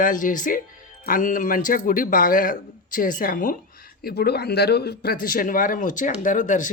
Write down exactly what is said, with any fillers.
చేసి అంద మంచిగా గుడి బాగా చేసాము. ఇప్పుడు అందరూ ప్రతి శనివారం వచ్చి అందరూ దర్శనం